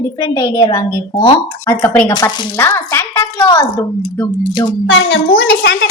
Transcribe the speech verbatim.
Different idea வாங்கியிருக்கோம். அதுக்கப்புறம் இங்க பாத்தீங்களா சாண்டா கிளாஸ் டும் டும் டும் பாருங்க, மூணு சாண்டா